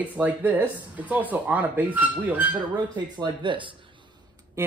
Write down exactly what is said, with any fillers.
It's like this. It's also on a base of wheels, but it rotates like this.